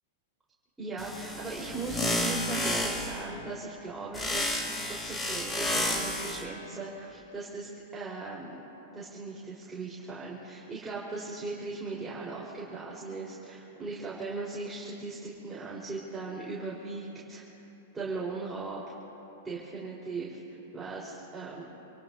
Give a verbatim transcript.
Ja, aber ich muss ich muss ganz ehrlich sagen, dass ich glaube, dass Hundertprozentig etwas Geschwätze, dass das ähm, dass die nicht ins Gewicht fallen. Ich glaube, dass es wirklich medial aufgeblasen ist und ich glaube, wenn man sich Statistiken ansieht, dann überwiegt der Lohnraub definitiv, was, ähm